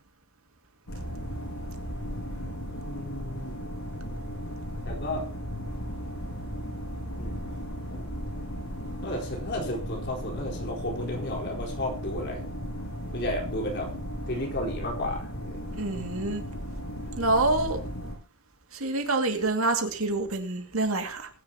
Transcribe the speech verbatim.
แต่ก็นอกจากถ้าเสริมส่วนเข้าส่วนนอกจากฉันเราโค้ดโมเดลไม่ออกแล้วว่าชอบดูอะไรไม่ใหญ่ดูเป็นแบบซีรีส์เกาหลีมากกว่าอืมแล้วซีรีส์เกาหลีเรื่องล่าสุดที่ดูเป็นเรื่องอะไรคะ